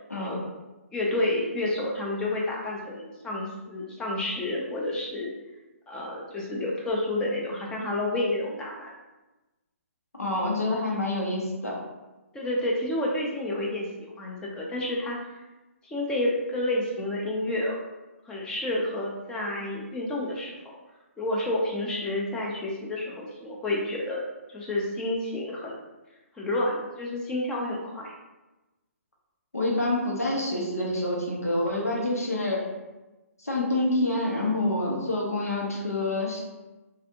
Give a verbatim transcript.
呃乐队乐手，他们就会打扮成丧尸、丧尸，或者是呃就是有特殊的那种，好像 Halloween 那种打扮。哦，我觉得还蛮有意思的。对对对，其实我最近有一点喜欢这个，但是它听这一个类型的音乐很适合在运动的时候。如果是我平时在学习的时候听，会觉得就是心情很很乱，就是心跳会很快。我一般不在学习的时候听歌，我一般就是像冬天，然后坐公交车